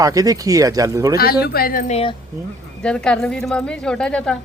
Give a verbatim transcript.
ਆ ਕੇ ਦੇਖੀ ਅੱਜ ਆਲੂ ਥੋੜੇ ਜਿਹੇ ਆਲੂ ਪੈ ਜਾਂਦੇ ਆ ਜਦ ਕਰਨਵੀਰ ਮਾਮੀ ਛੋਟਾ ਜਿਹਾ ਤਾਂ